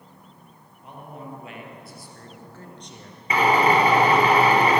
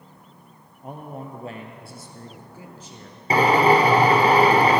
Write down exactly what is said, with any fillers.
All along the way was a spirit of good cheer.